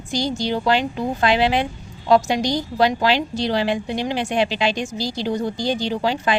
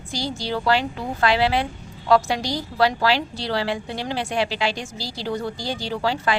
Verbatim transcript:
सी zero point two five M L, option D one point zero M L. तो निम्न में से hepatitis B की डोज होती है जीरो पॉइंट फाइव